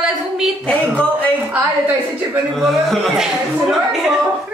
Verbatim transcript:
Ela vomita. É igual, é... Ai, eu tô sentindo que eu não vou ver.